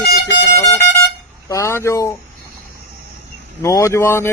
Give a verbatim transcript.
ਤੁਸੀਂ ਬਣਾਓ ਤਾਂ ਜੋ ਨੌਜਵਾਨ